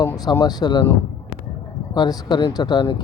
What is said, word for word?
సమస్యలను పరిష్కరించడానికి